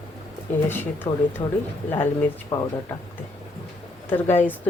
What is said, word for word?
अशी थोडी थोडी लाल मिरची पावडर टाकते. तर गाईस